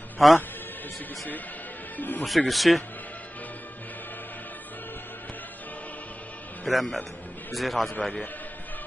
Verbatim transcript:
ها موسيقى موسيقى سي bilenmedim. Üzeyir Hacı Beyliğe.